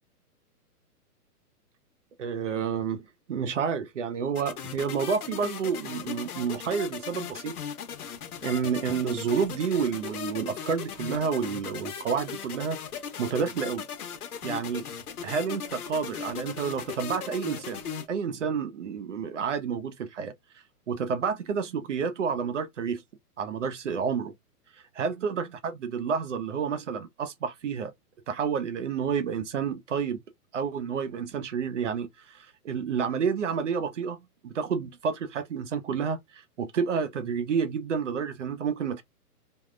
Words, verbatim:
آمم، مش عارف يعني هو هي الموضوع فيه برضه م م محيّر لسبب بسيط، إن إن الظروف دي وال وال والأفكار دي كلّها وال والقواعد دي كلّها متداخلة أوي، يعني هل أنت قادر على أنت لو تتبّعت أي إنسان، أي إنسان م عادي موجود في الحياة، وتتبّعت كده سلوكياته على مدار تاريخه، على مدار س عمره، هل تقدر تحدد اللحظة اللي هو مثلًا أصبح فيها تحوّل إلى إن هو يبقى إنسان طيب أو إن هو يبقى إنسان شرير؟ يعني ال العملية دي عملية بطيئة بتاخد فترة حياة الإنسان كلّها، وبتبقى تدريجية جدًا لدرجة إن أنت ممكن ما ت